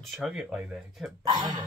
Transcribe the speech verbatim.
chug it like that. It kept burning.